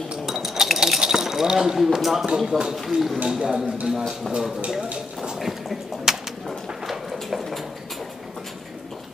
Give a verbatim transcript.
What happens if you would not put double sleeve and then got into the match was over?